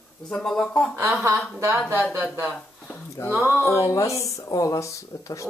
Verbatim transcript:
За молоко? Ага, да, да, да, да. да. Но Олос, они... Олос, это что?